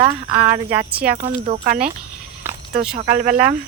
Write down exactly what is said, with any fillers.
আর যাচ্ছি এখন দোকানে। তো সকালবেলা